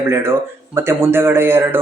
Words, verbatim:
blade ಮತ್ತೆ ಮುಂದೆಗಡೆ ಎರಡು